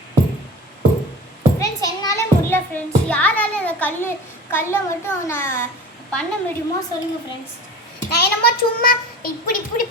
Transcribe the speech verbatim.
Friends என்னாலே முடியல friends. யாராலும் இந்த கல் கல்லை மட்டும் நான் பண்ண முடியுமோ சொல்லுங்கள் ஃப்ரெண்ட்ஸ். நான் என்னமோ சும்மா இப்படி இப்படி